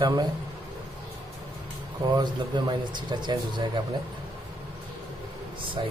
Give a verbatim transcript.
में कॉस नब्बे minus theta change हो जाएगा अपने साइन